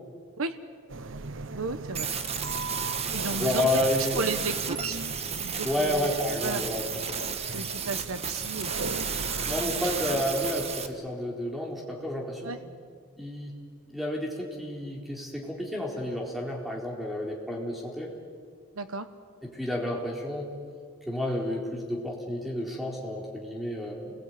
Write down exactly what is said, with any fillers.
Oui, oui, oui, c'est vrai. Ils ont besoin Alors, de heu, plus pour les écoutes. Ouais, ouais, par exemple, Voilà. ouais. Celui qui fasse la psy et tout. Moi, mon pote, heu, lui, un professeur de de langue ou je sais pas quoi, j'ai l'impression, Ouais. il il avait des trucs qui qui c'était compliqué dans sa vie. Genre sa mère, par exemple, elle avait des problèmes de santé D'accord. et puis il avait l'impression que moi, j'avais plus d'opportunités, de «chance» entre guillemets, heu